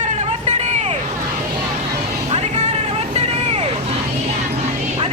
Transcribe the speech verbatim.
ఒత్తిడి